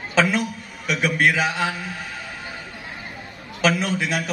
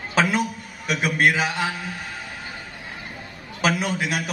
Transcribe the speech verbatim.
penuh kegembiraan, penuh dengan